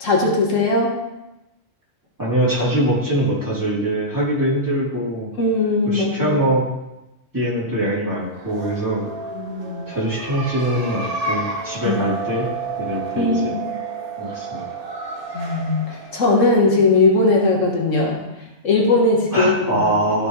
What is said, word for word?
자주 드세요? 아니요, 자주 먹지는 못하죠. 이게 하기도 힘들고, 또 음, 시켜 네. 먹기에는 또 양이 많고, 그래서 자주 시켜 먹지는 않고, 집에 갈 때, 이럴 때 이제 음, 먹습니다. 저는 지금 일본에 살거든요. 일본에 지금 아,